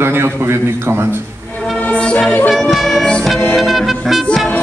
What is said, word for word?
do nieodpowiednich komend.